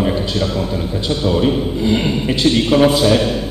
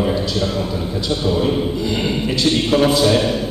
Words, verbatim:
che ci raccontano i cacciatori e ci dicono se